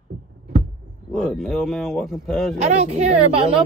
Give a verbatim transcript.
What, mailman walking past you? I don't care about no